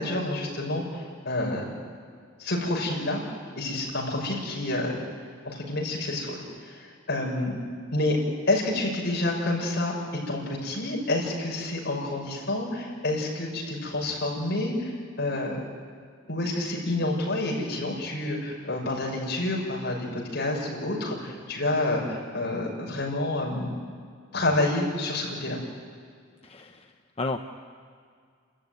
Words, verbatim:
genre justement, heu, ce profil-là et c'est c un profil qui, heu, entre guillemets «successful». Hem, mais est-ce que tu étais déjà comme ça étant petit? Est-ce que c'est en grandissant? Est-ce que tu t'es transformé? Heu, ou est-ce que c'est inné en toi et effectivement tu, heu, par la lecture, par, heu, des podcasts ou autres, tu as, heu heu, vraiment, hem, travaillé sur ce côté-là? Alors